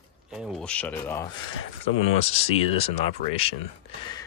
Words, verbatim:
and we'll shut it off. Someone wants to see this in operation.